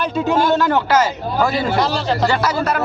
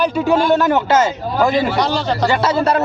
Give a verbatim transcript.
detail নিলে না একটা ওই যেটা কিন্তু